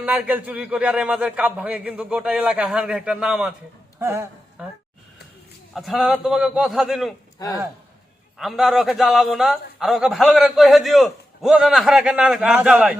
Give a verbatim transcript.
নারকেল চুরি করে আর আমাদের কাপ ভাঙে, কিন্তু গোটা এলাকা হার একটা নাম আছে। আচ্ছা না, তোমাকে কথা দিনু আমরা আর ওকে জ্বালাবো না, আর ওকে ভালো করে কহে দিও ও না হারাকে না জ্বালাই।